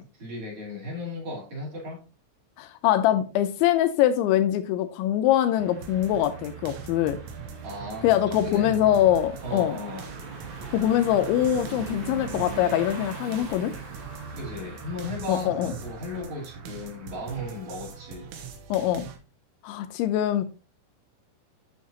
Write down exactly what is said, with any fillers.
들리게는 해놓은 것 같긴 하더라. 아, 나 에스엔에스에서 왠지 그거 광고하는 거 본 거 같아, 그 어플. 아, 그냥 너 그거 보면서 어, 어, 그거 보면서 오, 좀 괜찮을 것 같다 약간 이런 생각 하긴 했거든? 그지. 한번 해봐 어, 어, 어. 하고 하려고 지금 마음은 먹었지. 어어. 아, 지금